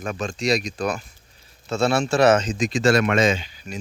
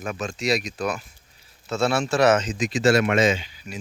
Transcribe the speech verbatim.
ಎಲ್ಲ ಭರ್ತಿಯಾಗಿತ್ತು. ತದನಂತರ ಇದ್ದಕ್ಕಿದ್ದಲೇ ಮಳೆ ನಿಂತು